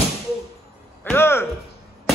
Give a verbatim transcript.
Hey,